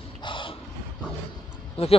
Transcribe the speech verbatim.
Look at